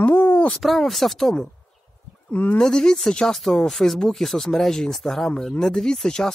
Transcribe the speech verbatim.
Тому справа вся в тому. Не дивіться часто в Фейсбуці, соцмережі, Інстаграми, не дивіться часто